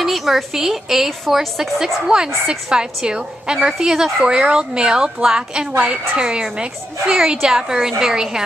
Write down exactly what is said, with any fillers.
Meet Murphy, A four six six one six five two, and Murphy is a four-year-old male black and white terrier mix, very dapper and very handsome.